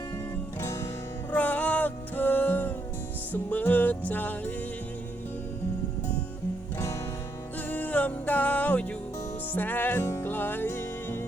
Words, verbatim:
รักเธอเสมอใจเอื้อมดาวอยู่แสนไกล